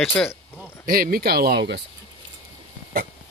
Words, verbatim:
Eikö se... Hei, mikä on laukas?